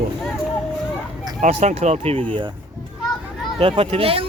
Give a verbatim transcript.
Aslan Kral T V'di ya. Ver patini.